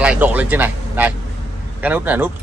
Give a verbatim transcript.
lại độ lên trên này. Đây, cái nút này nút